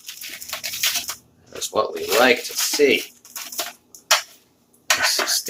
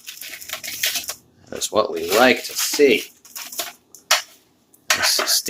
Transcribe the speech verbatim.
That's what we like to see. This